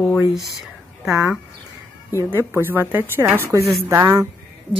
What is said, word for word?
Depois, tá? E eu depois vou até tirar as coisas da